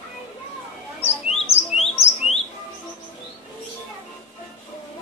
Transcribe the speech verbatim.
(no speech)